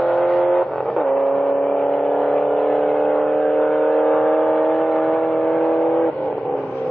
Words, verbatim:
(no speech)